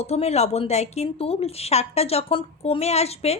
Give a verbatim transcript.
প্রথমে লবণ দেয়, কিন্তু শাকটা যখন কমে আসবে